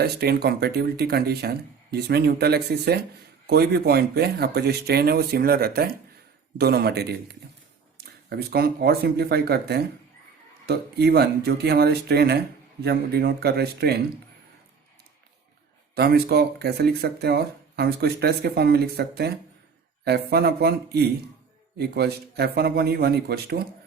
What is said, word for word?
Strain compatibility condition, जिसमें neutral axis से कोई भी पॉइंट पे आपका जो स्ट्रेन है वो सिमिलर रहता है दोनों मटेरियल के लिए। अब इसको हम और सिंप्लीफाई करते हैं तो ई वन जो कि हमारा स्ट्रेन है, जो हम डिनोट कर रहे हैं स्ट्रेन, तो हम इसको कैसे लिख सकते हैं, और हम इसको स्ट्रेस के फॉर्म में लिख सकते हैं F one upon E equals F one upon E one equals to